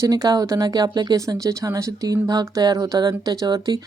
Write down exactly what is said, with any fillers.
त्याने काय होतं ना की आपल्या केसांचे छान असे तीन भाग तयार होतात आणि त्याच्यावरती